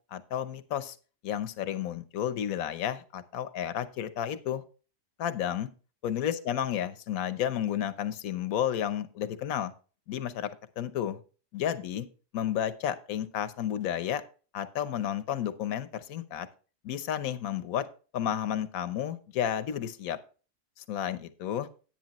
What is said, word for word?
atau mitos yang sering muncul di wilayah atau era cerita itu. Kadang, penulis memang ya sengaja menggunakan simbol yang udah dikenal di masyarakat tertentu. Jadi, membaca ringkasan budaya atau menonton dokumenter singkat bisa nih membuat pemahaman kamu jadi lebih siap. Selain itu,